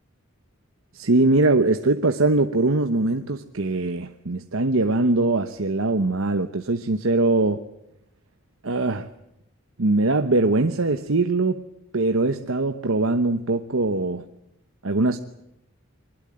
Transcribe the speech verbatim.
Sí, mira, estoy pasando por unos momentos que me están llevando hacia el lado malo. Te soy sincero, ah, me da vergüenza decirlo, pero he estado probando un poco algunas